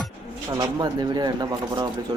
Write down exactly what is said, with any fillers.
நம்ம இந்த வீடியோ என்ன பார்க்க போகிறோம் அப்படின்னு சொல்லி